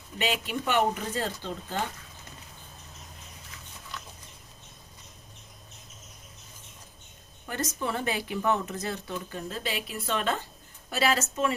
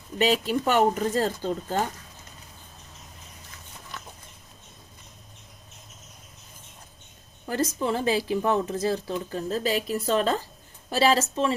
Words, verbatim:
Baking powder ചേർത്ത് കൊടുക്കുക. ഒരു സ്പൂണ് ബേക്കിംഗ് പൗഡർ ചേർത്ത് കൊടുക്കുന്നുണ്ട്. ബേക്കിംഗ് സോഡ ഒരു അര സ്പൂൺ